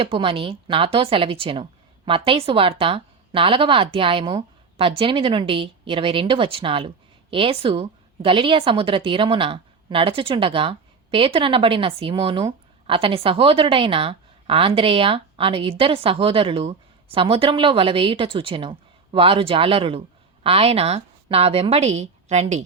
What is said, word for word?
చెప్పుమని నాతో సెలవిచ్చెను. మత్తయి సువార్త నాలుగవ అధ్యాయము పద్దెనిమిది నుండి ఇరవై రెండు వచనాలు. యేసు గలిలయ సముద్ర తీరమున నడచుచుండగా పేతురనబడిన సీమోను, అతని సహోదరుడైన ఆంద్రేయ అను ఇద్దరు సహోదరులు సముద్రంలో వలవేయుట చూచెను. వారు జాలరులు. ఆయన, నా వెంబడి రండి,